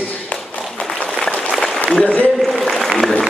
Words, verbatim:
Vous l'avez ?